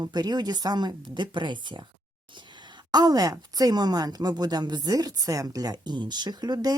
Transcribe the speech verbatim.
періоді саме в депресіях. Але в цей момент ми будемо взірцем для інших людей.